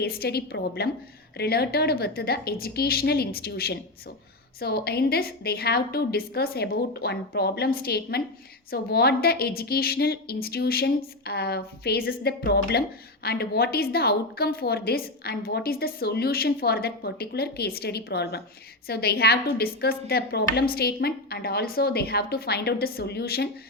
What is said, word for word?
case study problem related with the educational institution. So, so in this they have to discuss about one problem statement. So what the educational institutions uh, faces the problem and what is the outcome for this and what is the solution for that particular case study problem. So they have to discuss the problem statement and also they have to find out the solution.